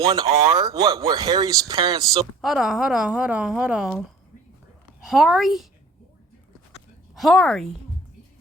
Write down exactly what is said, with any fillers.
one R? What? Were Harry's parents so... Hold on, hold on, hold on, hold on. Harry? Harry.